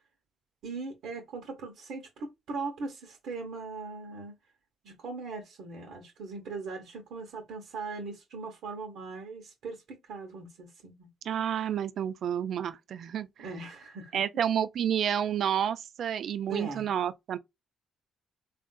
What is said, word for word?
e é contraproducente para o próprio sistema de comércio, né. Acho que os empresários tinham que começar a pensar nisso de uma forma mais perspicaz, vamos dizer assim, né. Ah, mas não vão, Marta. É. Essa é uma opinião nossa e muito É. nossa.